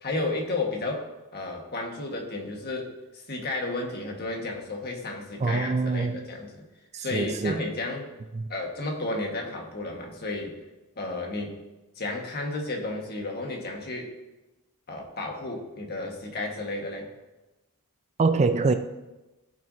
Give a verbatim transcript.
还有一个我比较呃关注的点就是膝盖的问题，很多人讲说会伤膝盖啊之类的这样子，所以像是是，你这样呃这么多年在跑步了嘛，所以呃你怎样看这些东西，然后你怎样去呃保护你的膝盖之类的嘞？OK，可以。